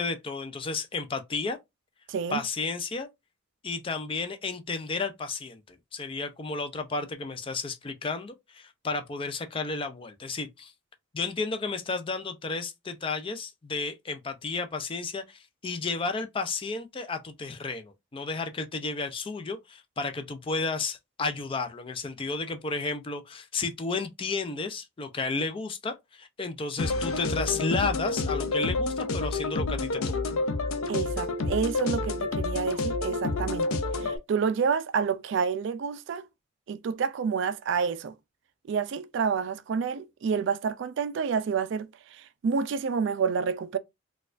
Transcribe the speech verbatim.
de todo. Entonces, empatía, Sí, paciencia y también entender al paciente. Sería como la otra parte que me estás explicando para poder sacarle la vuelta. Es decir, yo entiendo que me estás dando tres detalles de empatía, paciencia y llevar al paciente a tu terreno, no dejar que él te lleve al suyo para que tú puedas ayudarlo, en el sentido de que, por ejemplo, si tú entiendes lo que a él le gusta, entonces tú te trasladas a lo que a él le gusta, pero haciendo lo que a ti te toca. exacto. Eso es lo que te quería decir exactamente. Tú lo llevas a lo que a él le gusta y tú te acomodas a eso. Y así trabajas con él y él va a estar contento y así va a ser muchísimo mejor la recuperación.